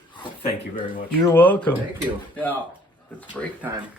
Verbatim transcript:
Thank you very much. You're welcome. Thank you. Yeah. It's break time.